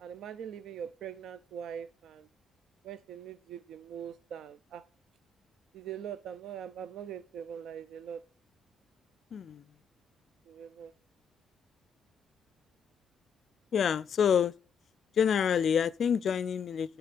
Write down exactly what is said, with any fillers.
And imagine leaving your pregnant wife and when she needs you the most, and ah, it's a lot. I'm not I'm, I'm not going to even lie, it's a lot. Hmm. It's a lot. Yeah. So generally, I think joining military